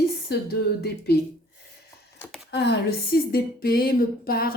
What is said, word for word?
six d'épée. Ah, le six d'épée me parle